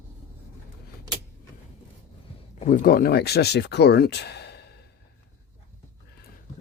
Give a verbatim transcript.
We've got no excessive current.